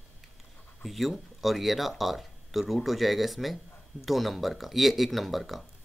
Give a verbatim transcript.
u और ये रहा r, तो रूट हो जाएगा इसमें दो नंबर का, ये एक नंबर का,